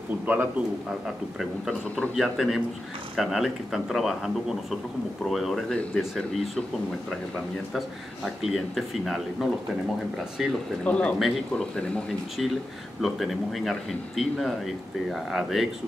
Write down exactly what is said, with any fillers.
Puntual a tu, a, a tu pregunta, nosotros ya tenemos canales que están trabajando con nosotros como proveedores de, de servicios con nuestras herramientas a clientes finales, ¿no? Los tenemos en Brasil, los tenemos en México, los tenemos en Chile, los tenemos en Argentina, este, a Adexus.